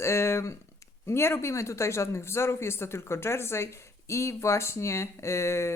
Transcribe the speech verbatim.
Nie robimy tutaj żadnych wzorów, jest to tylko jersey i właśnie